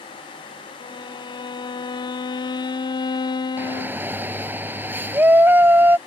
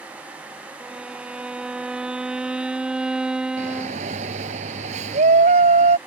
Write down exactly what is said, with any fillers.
(no speech)